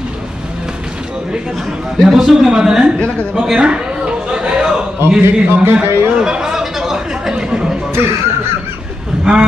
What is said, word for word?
Nabusog na ba tanan? Okay ra? Okay, okay kayo. Ah